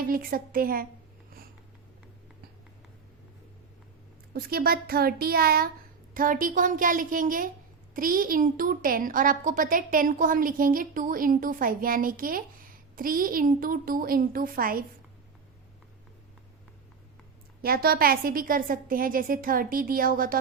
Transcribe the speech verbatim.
लिख सकते हैं। उसके बाद थर्टी आया, थर्टी को हम क्या लिखेंगे, थ्री इंटू टेन, और आपको पता है टेन को हम लिखेंगे टू इंटू फाइव, यानी कि three into two into five. या तो आप ऐसे भी कर सकते हैं, जैसे थर्टी दिया होगा तो